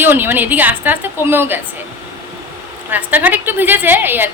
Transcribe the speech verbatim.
নি মানে এদিকে আস্তে আস্তে কমেও গেছে, রাস্তাঘাট একটু ভিজেছে এই আর